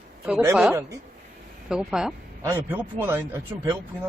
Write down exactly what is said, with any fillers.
배고파요? 배고파요? 아니 배고픈 건 아닌데 좀 배고프긴